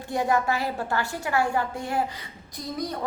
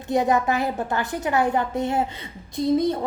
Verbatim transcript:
किया जाता है, बताशे चढ़ाए जाते हैं, चीनी